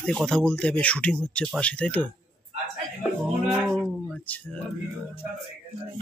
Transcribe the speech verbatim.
কথা বলতে হবে, শুটিং হচ্ছে পাশে, তাই তো? ও আচ্ছা।